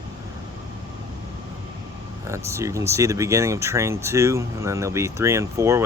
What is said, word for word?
That's, you can see the beginning of train two, and then there'll be three and four.